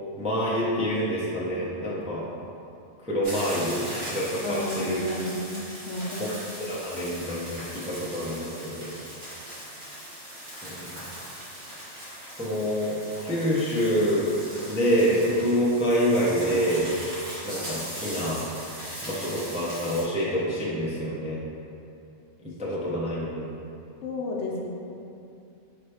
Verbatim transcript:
マー油っていうんですかね、なんか黒マー油がかかってるモッツァレラ麺が聞いたことあるんですけど、その九州で福岡以外でなんか好きな場所とかあったら教えてほしいんですよね。行ったことがないので。そうですね。